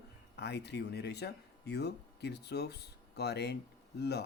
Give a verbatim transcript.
I three हुने रहेछ। यो किर्चोफ्स करेन्ट ल